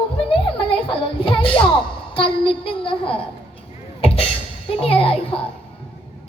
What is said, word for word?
ไม่ได้ทำอะไรค่ะเราแค่หยอกกันนิดนึงอะค่ะไม่มีอะไรค่ะ